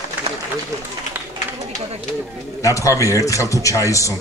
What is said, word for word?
ნათქვამია ერთხელ თუ ჩაისუნ